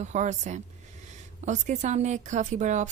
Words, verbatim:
horse है और उसके सामने एक काफ़ी बड़ा